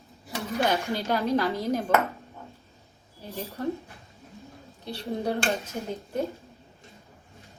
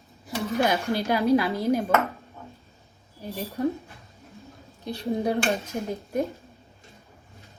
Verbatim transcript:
বন্ধুরা এখন এটা আমি নামিয়ে নেব। এই দেখুন কি সুন্দর হয়েছে দেখতে।